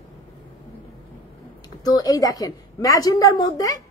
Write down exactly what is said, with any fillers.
তো এই দেখেন ম্যাজেন্ডার মধ্যে